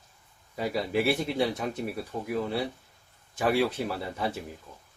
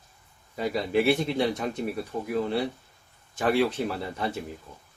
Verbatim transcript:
그러니까 매개시킨다는 장점이 있고 토교는 자기 욕심이 많다는 단점이 있고